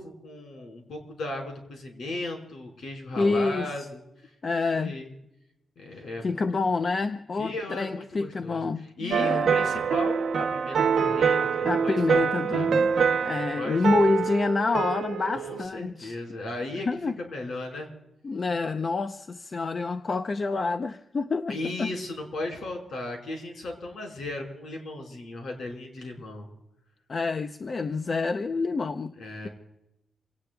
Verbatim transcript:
com um pouco da água do cozimento, queijo Isso. ralado, É, sei. É, fica bom, né? O fica é trem que muito fica gostoso. bom. E o É. principal, a pimenta do reino, que não A pode pimenta faltar, do é, e mas moidinha na hora, com bastante. certeza, aí é que fica melhor, né. Né, nossa senhora, e uma coca gelada. Isso, não pode faltar. Aqui a gente só toma zero com um limãozinho, rodelinha de limão. É isso mesmo, zero e limão. É.